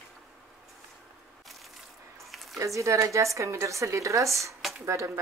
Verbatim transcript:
የዚህ ደረጃ እስከሚደርስልኝ ድረስ በደንብ